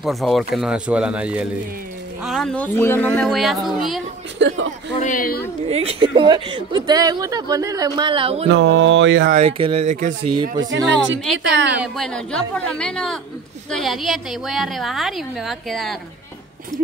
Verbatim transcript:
Por favor, que no se suba la Nayeli. Ah, no, si yo no me voy a subir por el... Ustedes gusta ponerle mal a uno. No, hija, es que, es que sí, pues sí. No, chiquita. Bueno, yo por lo menos estoy a dieta y voy a rebajar y me va a quedar...